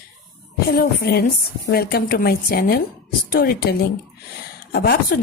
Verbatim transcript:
Hello friends, welcome to my channel story telling. अब आप सुन